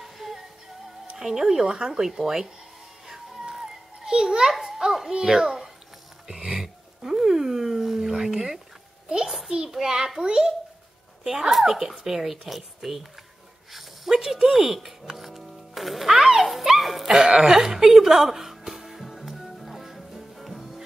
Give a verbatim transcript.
I knew you were hungry, boy. He loves oatmeal. Mmm. You like it? Tasty, Bradley. See, I don't oh. think it's very tasty. What'd you think? I said. Are you blowing?